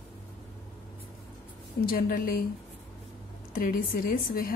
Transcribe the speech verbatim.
In generally three D series we have